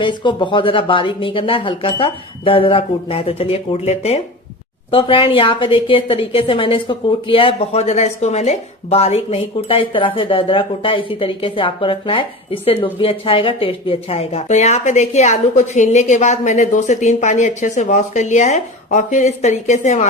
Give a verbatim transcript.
इसको बहुत ज्यादा बारीक नहीं करना है, हल्का सा दरदरा कूटना है। तो चलिए कूट लेते हैं। तो फ्रेंड यहाँ पे देखिए इस तरीके से मैंने इसको कूट लिया है। बहुत ज्यादा इसको मैंने बारीक नहीं कूटा, इस तरह से दरदरा कूटा। इसी तरीके से आपको रखना है, इससे लुक भी अच्छा आएगा, टेस्ट भी अच्छा आएगा। तो यहाँ पे देखिए आलू को छीलने के बाद मैंने दो से तीन पानी अच्छे से वॉश कर लिया है और फिर इस तरीके से हम